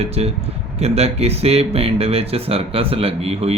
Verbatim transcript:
ਕਹਿੰਦਾ ਕਿਸੇ ਪਿੰਡ ਵਿੱਚ ਸਰਕਸ ਲੱਗੀ ਹੋਈ